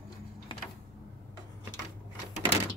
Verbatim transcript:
(no speech)